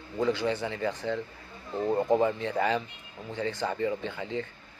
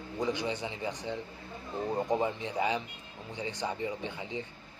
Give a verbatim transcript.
بقول لك جويز انيفرسير وعقبال مية عام وموت عليك صاحبي ربي يخليك.